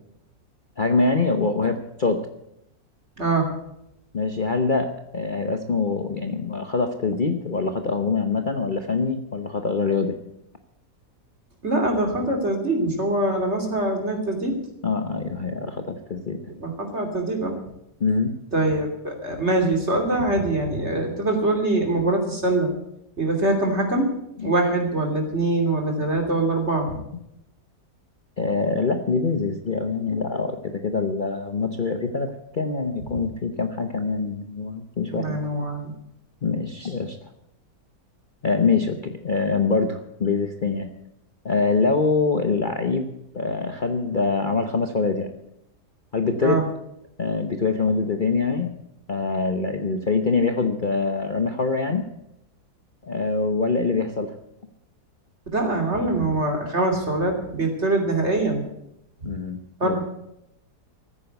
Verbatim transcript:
هجمة يعني وهي بتشوط. اه ماشي، هل ده آه، هيبقى اسمه يعني خطأ في تسديد، ولا خطأ هجومي عامة، ولا فني، ولا خطأ غير رياضي؟ لا، ده خطأ تسديد، مش هو لمسها أثناء التسديد؟ اه ايوه، هيبقى خطأ في التسديد. يبقى خطأ تسديد اه. مهم. طيب ماشي، السؤال ده عادي يعني. آه، تقدر تقول لي مباراة السلة بيبقى فيها كم حكم؟ واحد ولا اتنين ولا تلاتة ولا أربعة؟ آه لا، دي بيزكس دي أوي يعني. لا هو كده كده الماتش بيبقى فيه تلات حكام، يعني يكون فيه كام حكم يعني، هو مفيش الله واحد. ينور. ماشي قشطة. آه ماشي اوكي. آه برضه بيزكس تاني يعني. آه لو اللعيب آه خد آه عمل خمس فاولات يعني، هل بيطرد؟ اه آه بيتوقف لمدة دقيقتين يعني. آه الفريق التاني بياخد آه رمي حرة يعني. آه ولا ايه اللي بيحصل؟ لا يا معلم، هو خمس فاولات بيطرد نهائيا. مم. طرد.